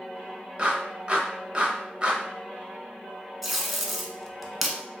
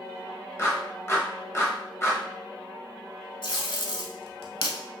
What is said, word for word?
(no speech)